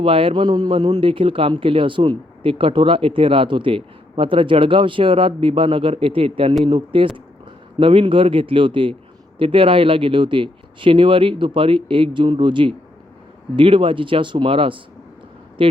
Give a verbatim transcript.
Wireman म्हणून देखील काम केले असून ते कठोरा येथे राहत होते. मात्र जळगाव शहरात बिबानगर येथे त्यांनी नुकतेच नवीन घर घेतले होते. तेथे राहायला गेले होते. शनिवारी दुपारी एक जून रोजी दीड वाजेच्या सुमारास